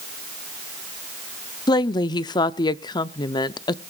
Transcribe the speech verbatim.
Plainly he thought the accompaniment a